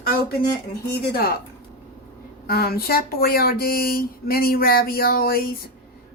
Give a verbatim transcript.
open it and heat it up. Um, Chef Boyardee mini raviolis.